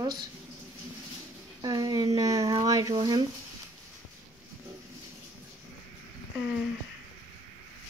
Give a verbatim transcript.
uh, and uh, how I draw him. Uh,